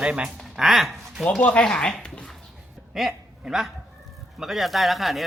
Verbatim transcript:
ได้ไหมอ่ะหัวบัวใครหายเนี่ยเห็นปะมันก็จะได้ลักษณะนี้